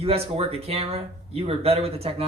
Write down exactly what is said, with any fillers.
You guys can work a camera. You were better with the technology.